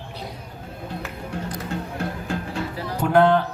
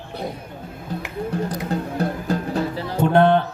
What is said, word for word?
पुन्हा